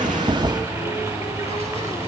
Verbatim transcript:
(no speech)